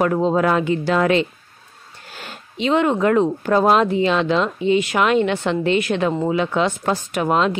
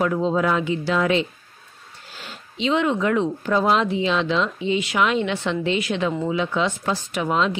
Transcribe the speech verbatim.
ಪಡುವವರಾಗಿದ್ದಾರೆ. ಇವರುಗಳು ಪ್ರವಾದಿಯಾದ ಯೆಶಾಯನ ಸಂದೇಶದ ಮೂಲಕ ಸ್ಪಷ್ಟವಾಗಿ